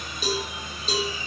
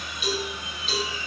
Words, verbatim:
(no speech)